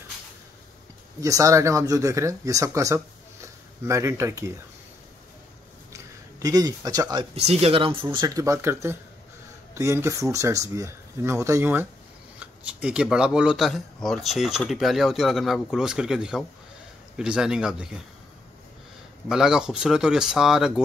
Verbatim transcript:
ये सारा आइटम आप जो देख रहे हैं ये सब का सब मेड इन टर्की है, ठीक है जी। अच्छा, इसी के अगर हम फ्रूट सेट की बात करते हैं तो ये इनके फ्रूट सेट्स भी है। इनमें होता यूँ है, एक ये बड़ा बॉल होता है और छः छोटी प्यालियाँ होती है। और अगर मैं आपको क्लोज करके दिखाऊँ, ये डिज़ाइनिंग आप देखें, बलागा खूबसूरत। और ये सारा